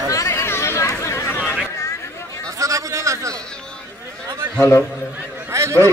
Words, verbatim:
hello